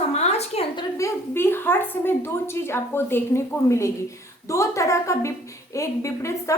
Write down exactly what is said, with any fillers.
समाज के अंतर्गत भी हर समय दो चीज आपको देखने को मिलेगी, दो तरह का एक विपरीत